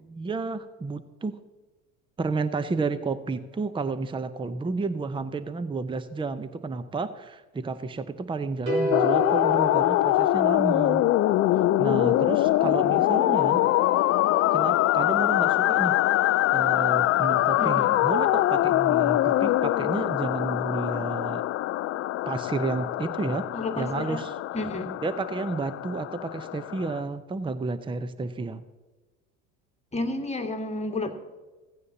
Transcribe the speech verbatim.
Ya butuh fermentasi dari kopi itu kalau misalnya cold brew dia dua sampai dengan dua belas jam. Itu kenapa di coffee shop itu paling jarang dijual cold brew karena prosesnya lama. Nah terus kalau misalnya kenapa kadang orang nggak suka nih uh, minum kopi, boleh kok pakai gula, tapi pakainya jangan gula pasir yang itu ya, gula yang pasir. halus. Mm-hmm. Dia pakai yang batu atau pakai stevia. Tahu nggak gula cair stevia? Yang ini ya, yang bulat.